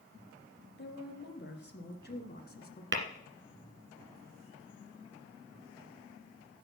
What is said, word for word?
There were a number of small jewel boxes open.